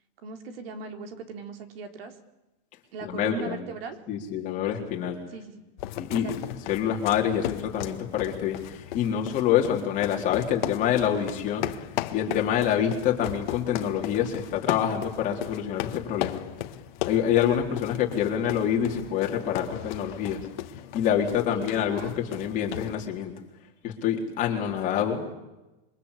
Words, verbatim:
¿Cómo es que se llama el hueso que tenemos aquí atrás? La La columna médula. vertebral. Sí, sí, la médula espinal. Sí, sí, sí. Y Exacto. células madres y esos tratamientos para que esté bien. Y no solo eso, Antonella, sabes que el tema de la audición y el tema de la vista también con tecnología se está trabajando para solucionar este problema. Hay, hay algunas personas que pierden el oído y se puede reparar con tecnologías. Y la vista también, algunos que son invidentes de nacimiento. Yo estoy anonadado